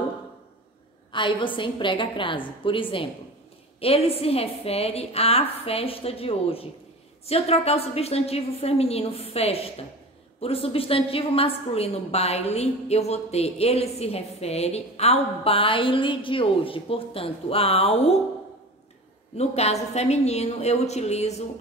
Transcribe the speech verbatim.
aí você emprega a crase. Por exemplo, ele se refere à festa de hoje. Se eu trocar o substantivo feminino festa por o substantivo masculino baile, eu vou ter ele se refere ao baile de hoje. Portanto, ao, no caso feminino, eu utilizo